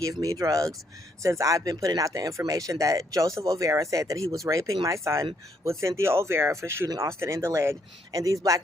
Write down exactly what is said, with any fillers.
give me drugs since I've been putting out the information that Joseph O'Vera said that he was raping my son with Cynthia O'Vera for shooting Austin in the leg. And these black